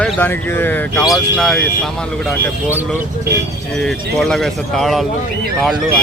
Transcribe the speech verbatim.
దానికి కావాల్సిన ఈ సామాన్లు కూడా అంటే బోన్లు, ఈ కోళ్ళ వేసే తాళాలు తాళ్ళు